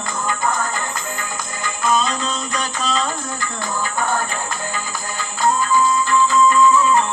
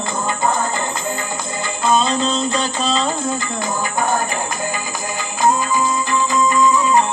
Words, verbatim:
ఆనందకారక